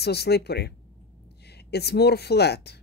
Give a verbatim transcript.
so slippery. It's more flat.